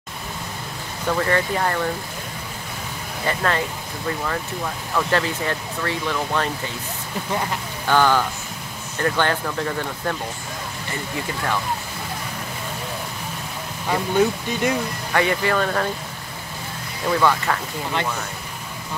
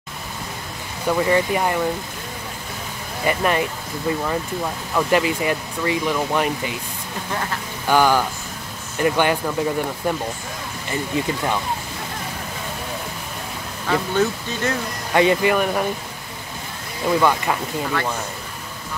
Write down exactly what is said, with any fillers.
So we're here at the island at night because we wanted to watch. Oh, Debbie's had three little wine tastes uh, in a glass no bigger than a thimble, and you can tell. I'm loop-de-doo. How you feeling, honey? And we bought cotton candy like wine.